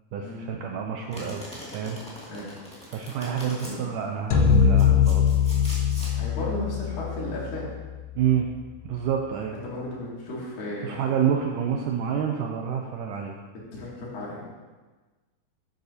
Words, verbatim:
بس عشان كان مشهور قوي فاهم. فشوف اي حاجه تفصل عنها لا خلاص. هي برضه نفس الحوار في الافلام. امم بالظبط ايوه. انت برضه بتشوف مش حاجه المخرج او ممثل معين فبروح اتفرج عليه. بتروح تشوف عليه.